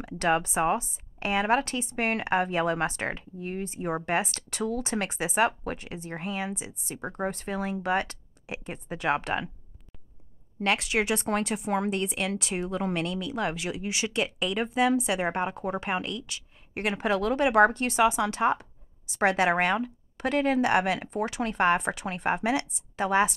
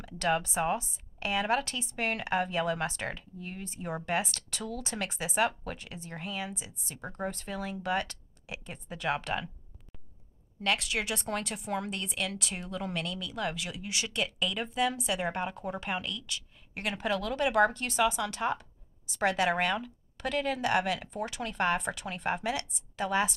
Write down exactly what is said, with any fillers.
Dove sauce, and about a teaspoon of yellow mustard. Use your best tool to mix this up, which is your hands. It's super gross feeling, but it gets the job done. Next, you're just going to form these into little mini meatloaves. You, you should get eight of them, so they're about a quarter pound each. You're going to put a little bit of barbecue sauce on top, spread that around, put it in the oven at four twenty-five for twenty-five minutes. They'll last